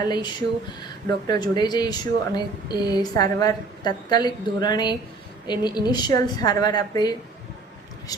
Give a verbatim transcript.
લઈશું, ડૉક્ટર જોડે જઈશું અને એ સારવાર તાત્કાલિક ધોરણે એની ઇનિશિયલ સારવાર આપણે